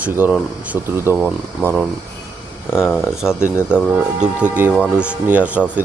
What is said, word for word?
বশীকরণ, শত্রু দমন, মারণ, সাত দিনে তারপরে দূর থেকে মানুষ নিয়ে আসা।